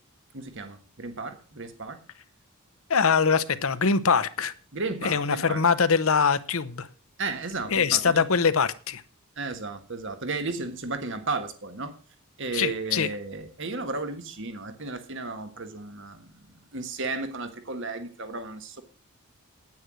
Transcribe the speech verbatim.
come si chiama? Green Park? Green Park? Eh, Allora, aspetta, no, Green Park Green è Park, una Green Park. fermata della Tube Eh, esatto, e sta da infatti. quelle parti. Eh, Esatto, esatto, che lì c'è c'è Buckingham Palace poi, no? Sì, sì. E, e io lavoravo lì vicino e quindi alla fine avevamo preso un, insieme con altri colleghi che lavoravano nel stesso